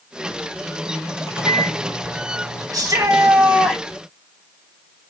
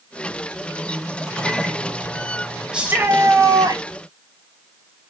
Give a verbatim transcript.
Shit!